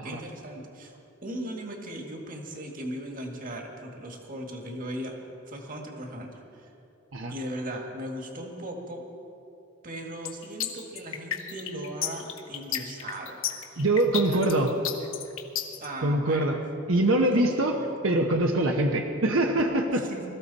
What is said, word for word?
Qué interesante. Un anime que yo pensé que me iba a enganchar por los cortos que yo veía fue Hunter x Hunter. Y Ajá. de verdad, me gustó un poco, pero siento que la gente lo ha endiosado. Yo concuerdo, Ah, concuerdo. Y no lo he visto, pero conozco a la gente.